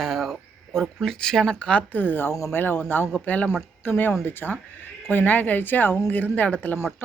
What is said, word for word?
ஒரு குளிர்ச்சியான காற்று அவங்க மேலே வந்து அவங்க மேலே மட்டுமே வந்துச்சான். கொஞ்ச நேரம் கழித்து அவங்க இருந்த இடத்துல மட்டும்